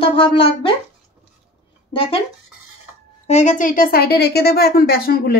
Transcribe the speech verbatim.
ভাব লাগবে। দেখেন হয়ে গেছে, এটা সাইডে রেখে দেবো। এখন বেসন গুলে